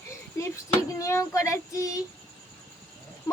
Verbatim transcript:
Lipstick নিয়েও করেছি।